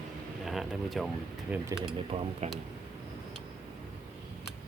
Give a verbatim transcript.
นะฮะท่านผู้ชมเพื่อนจะเห็นไปพร้อมกัน